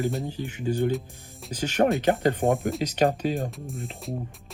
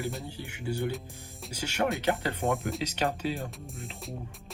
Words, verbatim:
Elle est magnifique, je suis désolé. C'est chiant, les cartes, elles font un peu esquinter, un peu, je trouve.